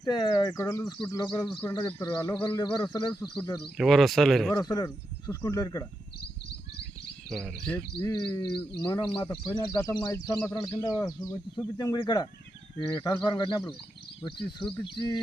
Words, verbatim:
ఇక్కడ చూసుకుంటారు, లోకల్ చూసుకుంటా చెప్తారు. ఆ లోకల్ ఎవరు వస్తలేరు, చూసుకుంటారు. ఎవరు వస్తలేరు ఎవరు వస్తలేరు చూసుకుంటారు ఇక్కడ. ఈ మనం మాత పోయిన గతం ఐదు సంవత్సరాల కింద వచ్చి చూపించాం కూడా ఇక్కడ ఈ ట్రాన్స్ఫార్మర్ కట్టినప్పుడు వచ్చి చూపించి